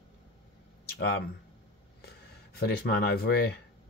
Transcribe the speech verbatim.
um, for this man over here.